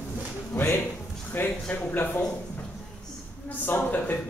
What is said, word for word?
Oui, très, très au plafond. Centre la tête.